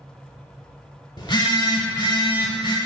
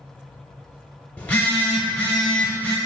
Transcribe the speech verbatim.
(no speech)